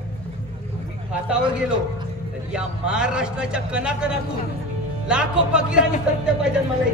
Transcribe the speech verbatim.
आम्ही फासावर गेलो तर या महाराष्ट्राच्या कणाकणातून लाखो फकीरांनी सत्य पाहिजे मला